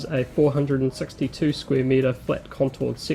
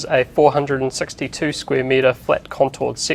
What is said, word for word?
A four hundred sixty-two square metre flat contoured section